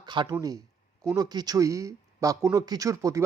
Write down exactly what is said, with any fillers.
খাটুনি কোনো কিছুই বা কোনো কিছুর প্রতিবাদ